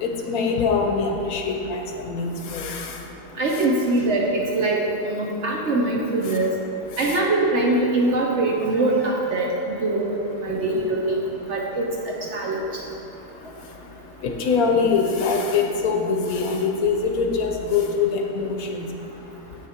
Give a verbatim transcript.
It's made uh, me appreciate my surroundings more. I can see that it's like a form of active mindfulness. I have been trying to incorporate more of that into my daily routine, but it's a challenge. It really is. Life gets so busy and it's easy to just go through the emotions.